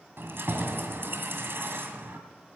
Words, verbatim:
(no speech)